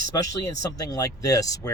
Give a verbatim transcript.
especially in something like this where